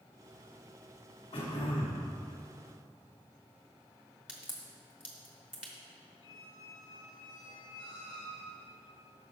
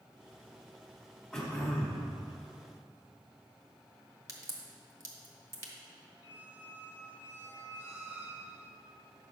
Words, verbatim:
(no speech)